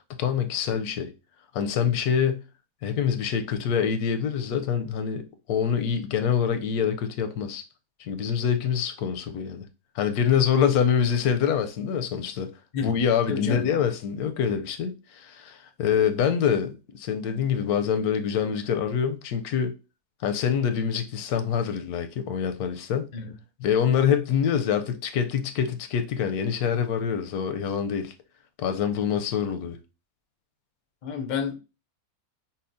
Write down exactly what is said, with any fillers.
Bu tamamen kişisel bir şey. Hani sen bir şeye, hepimiz bir şey kötü veya iyi diyebiliriz zaten, hani o onu iyi, genel olarak iyi ya da kötü yapmaz. Çünkü bizim zevkimiz konusu bu yani. Hani birine zorla sen bir müziği sevdiremezsin değil mi sonuçta? Bu iyi abi, Tabii dinle canım. diyemezsin. Yok öyle bir şey. Ee, ben de senin dediğin gibi bazen böyle güzel müzikler arıyorum. Çünkü hani senin de bir müzik listen vardır illa ki, oynatma listen. Evet. Ve onları hep dinliyoruz ya, artık tükettik tükettik tükettik, hani yeni şeyler hep arıyoruz, o yalan değil. Bazen bulması zor oluyor. Ha, ben